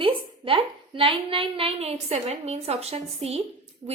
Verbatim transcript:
this that nine nine nine eight seven means option C.